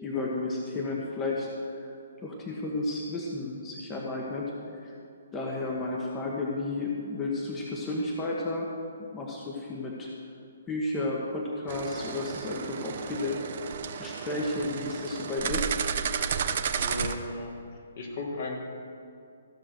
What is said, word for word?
über gewisse Themen vielleicht noch tieferes Wissen sich aneignet. Daher meine Frage, wie bildest du dich persönlich weiter? Machst du viel mit Büchern, Podcasts oder sind es einfach auch viele Gespräche? Wie ist das so bei dir? Ich gucke ein